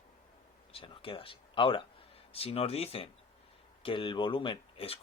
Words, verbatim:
Se nos queda así. Ahora, si nos dicen que el volumen es